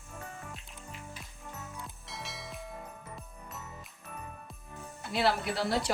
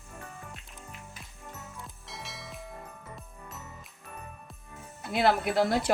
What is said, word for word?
ഇനി നമുക്കിതൊന്ന്